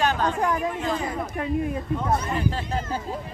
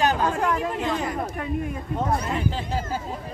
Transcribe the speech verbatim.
我说俺这个小女也挺高的。